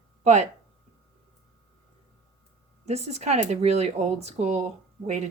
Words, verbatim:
But this is kind of the really old school way to